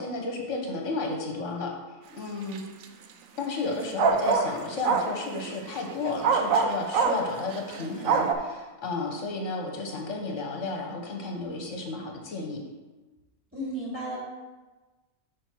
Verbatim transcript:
现在就是变成了另外一个极端了。嗯，但是有的时候我在想，这样做是不是太过了？是不是要需要找到一个平衡？嗯，所以呢，我就想跟你聊聊，然后看看你有一些什么好的建议。嗯，明白了。